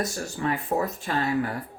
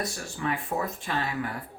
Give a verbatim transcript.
This is my fourth time of